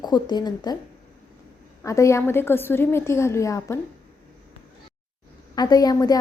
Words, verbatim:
होते नंतर. आता यामध्ये कसुरी मेथी घालूया आपण. आता यामध्ये